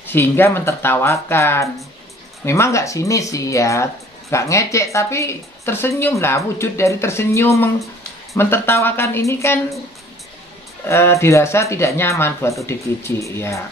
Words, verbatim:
sehingga mentertawakan. Memang nggak sinis sih ya, nggak ngecek, tapi tersenyum lah. Wujud dari tersenyum mentertawakan ini kan e, dirasa tidak nyaman buat O D G J ya.